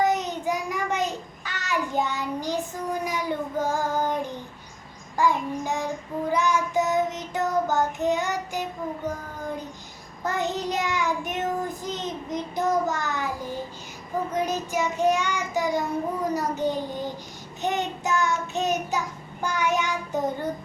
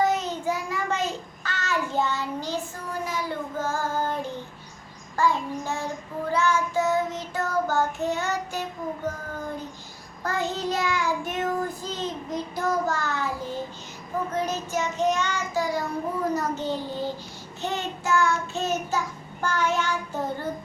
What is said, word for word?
जनाबाई आल्याने सून लुगडी, पंढरपुरात विठोबा खेळते फुगडी. पहिल्या दिवशी विठोबा आले, फुगडीच्या खेळात रंगून गेले. खेळता खेळता पायात